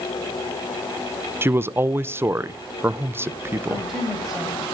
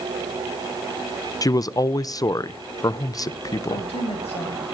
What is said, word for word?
She was always sorry for homesick people.